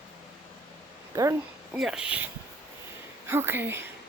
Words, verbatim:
Good? Yes. Okay.